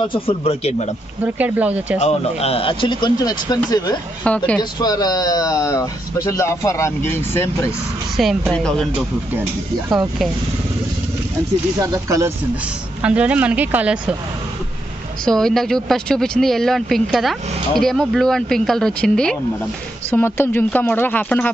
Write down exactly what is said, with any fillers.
Also full brocade, madam. Brocade blouse వచ్చేస్తుంది. అవును. Actually కొంచెం expensive. Okay. But just for uh, special offer I'm giving same price. Same price. three thousand two hundred fifty. Yeah. Okay. And see these are the colors in this. అందులోనే మనకి colours. So ఇందాక first చూపించింది yellow and pink కదా. ఇదేమో blue and pink colour వచ్చింది. అవును madam. So మొత్తం jhumka model half and half